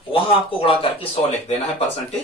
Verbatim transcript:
वहां आपको गुणा करके सौ लिख देना है परसेंटेज